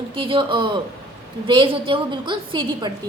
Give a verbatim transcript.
की जो रेज होती है वो बिल्कुल सीधी पड़ती है।